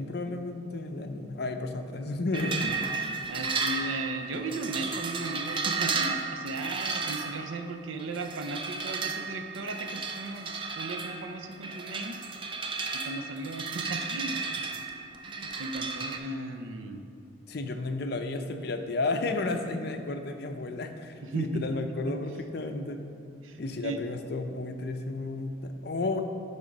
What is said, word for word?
Probablemente. Ahí pues atrás. Así de. Yo vi un método. O sea, no sé porque él era fanático de ese director hasta que se volvió muy famoso con True Name. Y cuando salió. Sí, Your Name yo la vi hasta pirateada en una cena de cuarto de mi abuela. Literal, me acuerdo perfectamente. Y si la película estuvo muy triste, muy bonita. ¡Oh!